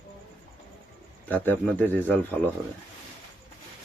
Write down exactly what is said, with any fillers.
তাতে আপনাদের রেজাল্ট ভালো হবে।